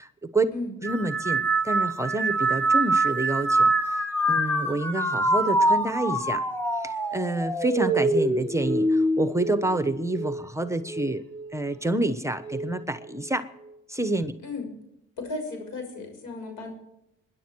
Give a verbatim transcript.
关系不是那么近，但是好像是比较正式的邀请。嗯，我应该好好的穿搭一下。呃，非常感谢你的建议，我回头把我这个衣服好好的去呃整理一下，给他们摆一下。谢谢你。嗯，不客气不客气，希望能帮